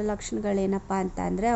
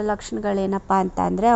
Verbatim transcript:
ಲಕ್ಷಣಗಳೇನಪ್ಪ ಅಂತ ಅಂದರೆ